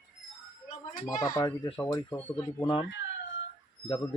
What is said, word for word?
মাতা পায়ের পিঠে সবারই শত কোটি প্রণাম। যত